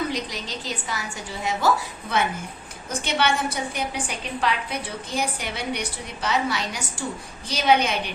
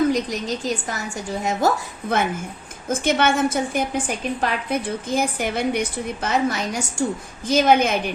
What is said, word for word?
हम लिख लेंगे कि इसका आंसर जो है वो वन है। उसके बाद हम चलते हैं अपने सेकंड पार्ट पे, जो कि है seven raise to the power minus two, ये वाली आइडेंटिटी।